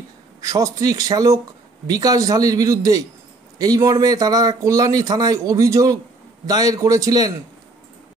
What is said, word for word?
সস্ত্রীক শ্যালক বিকাশ ঢালির বিরুদ্ধে। এই মর্মে তারা কল্যাণী থানায় অভিযোগ দায়ের করেছিলেন।